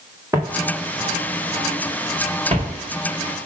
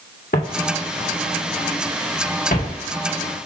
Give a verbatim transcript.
(no speech)